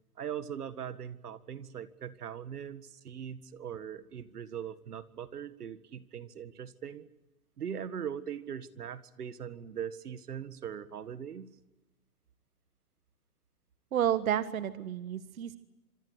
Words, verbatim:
I also love adding toppings like cacao nibs, seeds, or a drizzle of nut butter to keep things interesting. Do you ever rotate your snacks based on the seasons or holidays? Well, definitely.